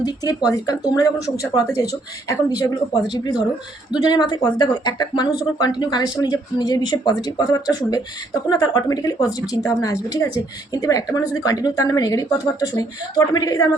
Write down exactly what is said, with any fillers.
দিক থেকে পজিটিভ, কারণ তোমরা যখন সংসার করাতে চাইছো এখন বিষয়গুলোকে পজিটিভলি ধরো, দুজনের মাথায় পজিটিভ। দেখো একটা মানুষ যখন কন্টিনিউ কানের সামনে নিজের নিজের বিষয়ে পজিটিভ কথাবার্তা শুনবে তখন না তার অটোমেটিক্যালি পজিটিভ চিন্তাভাবনা আসবে, ঠিক আছে। কিন্তু এবার একটা মানুষ যদি কন্টিনিউ তার নামে নেগেটিভ কথাবার্তা শুনে তো অটোমেটিক্যালি তার